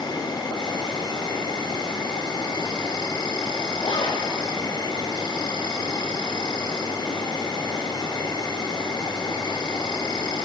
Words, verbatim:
(no speech)